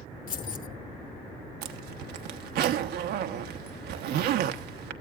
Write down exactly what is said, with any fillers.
(no speech)